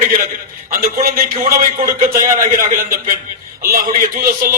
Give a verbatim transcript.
அந்த குழந்தைக்கு உணவை கொடுக்க தயாராகிறார்கள் அந்த பெண். அல்லாஹ்வுடைய தூதர்